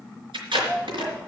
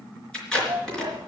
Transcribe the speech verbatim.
(no speech)